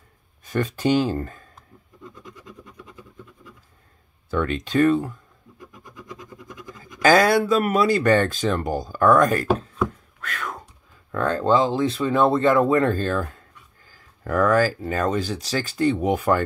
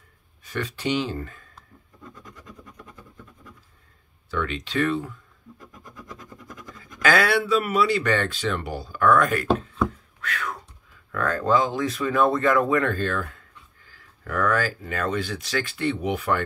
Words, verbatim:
fifteen, thirty-two, and the money bag symbol. All right. Whew. All right, well, at least we know we got a winner here. All right, now is it sixty? We'll find